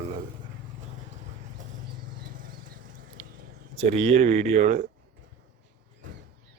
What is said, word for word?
ചെറിയൊരു വീഡിയോ ആണ്.